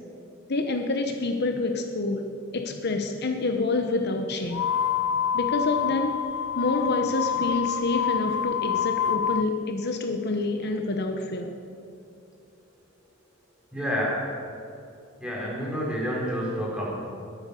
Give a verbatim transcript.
They encourage people to explore, express, and evolve without shame. Because of them, more voices feel safe enough to exist openly, exist openly and without fear. Yeah, yeah, and you know they don't just talk about